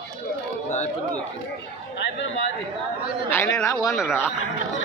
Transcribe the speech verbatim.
ఆయననా ఓనరా?